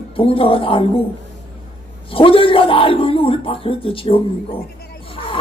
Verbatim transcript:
동작은 알고 소대가 알고는 우리 박근혜 때 죄 없는 거